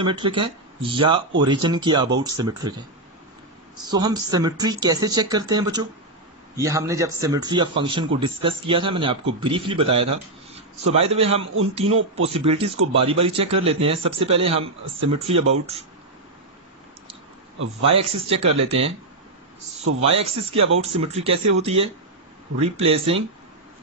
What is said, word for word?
Symmetric है या origin के अबाउट सिमेट्रिक है। सो so, हम सिमेट्री कैसे चेक करते हैं बच्चों? ये हमने जब सिमेट्री ऑफ फंक्शन को डिस्कस किया था, मैंने आपको ब्रीफली बताया था। सो बाय द वे हम उन तीनों पॉसिबिलिटीज को बारी बारी चेक कर लेते हैं। सबसे पहले हम symmetry about Y axis check कर लेते हैं। सो वाई एक्सिस की अबाउट सिमेट्री कैसे होती है? रिप्लेसिंग